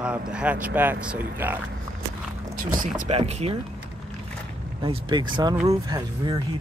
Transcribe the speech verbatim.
have the hatchback, so you got two seats back here. Nice big sunroof, has rear heat.